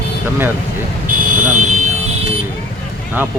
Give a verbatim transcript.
செம்மையாக இருந்துச்சு. அதுதான் நான்